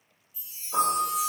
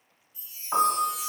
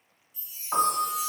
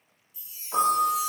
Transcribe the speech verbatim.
(no speech)